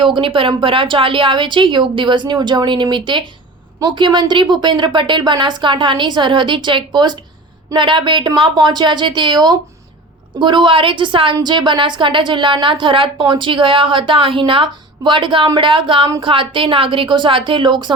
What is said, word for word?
યોગની પરંપરા ચાલી આવે છે। યોગ દિવસની ઉજવણી નિમિત્તે મુખ્યમંત્રી ભૂપેન્દ્ર પટેલ બનાસકાંઠાની સરહદી ચેકપોસ્ટ નડાબેટમાં પહોંચ્યા છે। તેઓ ગુરુવારે જ સાંજે બનાસકાંઠા જિલ્લાના થરાદ પહોંચી ગયા હતા। અહીંના વડગામડા ગામ ખાતે નાગરિકો સાથે લોક